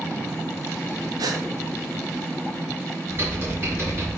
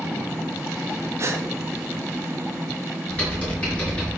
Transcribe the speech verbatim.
(no speech)